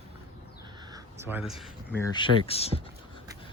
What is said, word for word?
That's why this mirror shakes.